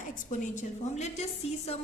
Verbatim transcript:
exponential form. Let's just see some